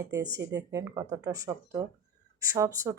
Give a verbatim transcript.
দিয়েছি, দেখেন কতটা শক্ত। সব ছোট